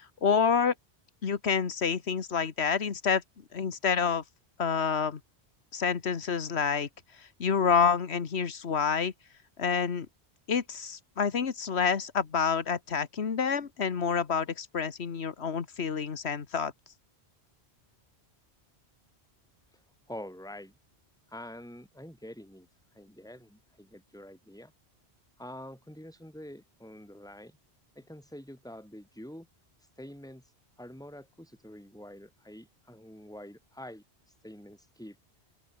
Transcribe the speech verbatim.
Or you can say things like that instead instead of um, sentences like "you're wrong and here's why." And it's I think it's less about attacking them and more about expressing your own feelings and thoughts. All right. And I'm getting it. I get I get your idea. And continues on the on the line. I can say you that the you statements are more accusatory while I and while I statements keep.